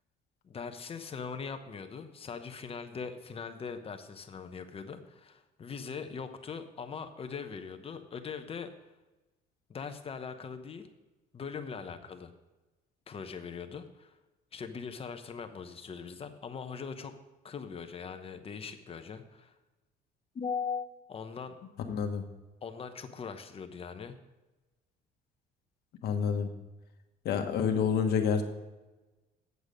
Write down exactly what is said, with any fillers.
Dersin sınavını yapmıyordu. Sadece finalde finalde dersin sınavını yapıyordu. Vize yoktu ama ödev veriyordu. Ödev de dersle alakalı değil, bölümle alakalı proje veriyordu. İşte bilimsel araştırma yapmamızı istiyordu bizden. Ama hoca da çok kıl bir hoca, yani değişik bir hoca. Ondan Anladım. ondan çok uğraştırıyordu yani. Anladım. Ya öyle olunca ger